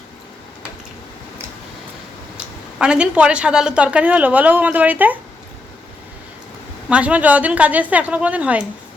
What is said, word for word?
অনেকদিন পরে সাদা আলুর তরকারি হলো বলো আমাদের বাড়িতে। মাসিমা যতদিন কাজে এসছে এখনো কোনোদিন হয়নি।